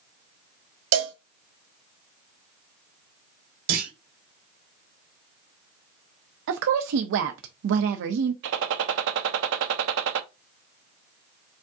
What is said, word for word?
Of course he wept. Whatever he...